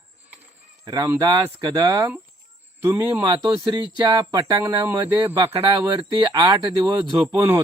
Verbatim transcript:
रामदास कदम, तुम्ही मातोश्रीच्या पटांगणामध्ये बाकडावरती आठ दिवस झोपून होता.